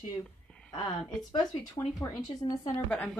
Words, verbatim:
to, um, it's supposed to be twenty-four inches in the center, but I'm going